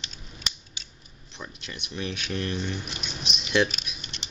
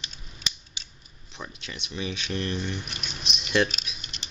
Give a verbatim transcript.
Part of transformation, hip.